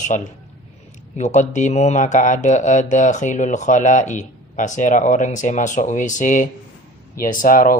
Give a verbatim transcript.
asal. Yuqaddimu maka ada dakhilul khala'i, pasira orang se masuk W C, yasarahu